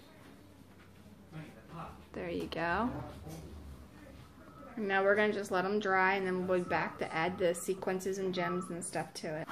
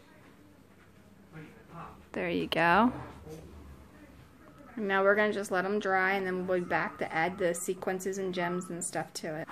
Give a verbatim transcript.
There you go. And now we're going to just let them dry, and then we'll be back to add the sequences and gems and stuff to it.